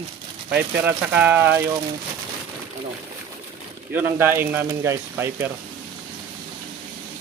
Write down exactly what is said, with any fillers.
Piper at saka yung ano, yun ang daing namin guys, Piper.